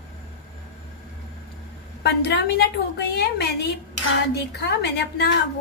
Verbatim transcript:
पंद्रह मिनट हो गए हैं, मैंने आ, देखा, मैंने अपना